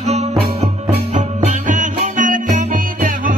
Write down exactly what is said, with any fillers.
(no speech)